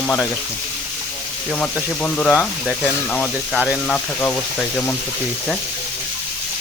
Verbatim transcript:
মারা গেছে। প্রিয় মাছ চাষী বন্ধুরা, দেখেন আমাদের কারেন্ট না থাকা অবস্থায় কেমন ক্ষতি হয়েছে।